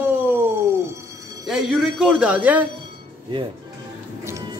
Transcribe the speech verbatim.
Oh, yeah, you record that, yeah? Yeah.